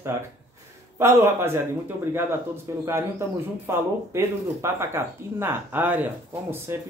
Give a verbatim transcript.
Tá. Falou, rapaziada. Muito obrigado a todos pelo carinho. Tamo junto. Falou. Pedro do Papacati na área. Como sempre.